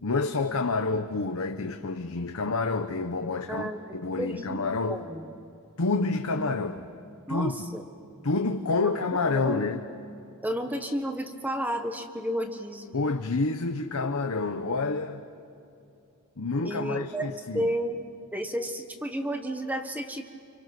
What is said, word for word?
Não é só camarão puro, aí tem escondidinho de camarão, tem bobó de camarão, tem bolinho de camarão. Tudo de camarão. Tudo. Nossa. Tudo com camarão, né? Eu nunca tinha ouvido falar desse tipo de rodízio. Rodízio de camarão, olha, nunca E mais deve esqueci. ser, esse, esse tipo de rodízio deve ser tipo